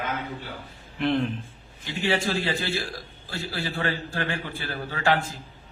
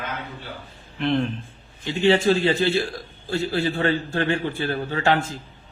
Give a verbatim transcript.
হুম এদিকে যাচ্ছি ওদিকে যাচ্ছি ওই যে ওই যে ওই যে ধরে ধরে বের করছি দেখো ধরে টানছি